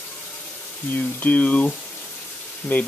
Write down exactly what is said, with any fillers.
you do maybe